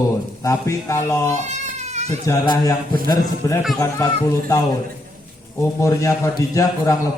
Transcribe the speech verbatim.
Tapi kalau sejarah yang benar sebenarnya bukan empat puluh tahun. Umurnya Khadijah kurang lebih